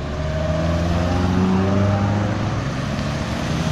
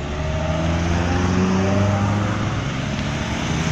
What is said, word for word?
(no speech)